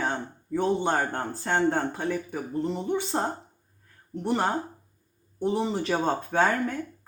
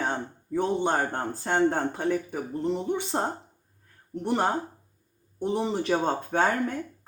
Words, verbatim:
yollardan senden talepte bulunulursa buna olumlu cevap verme.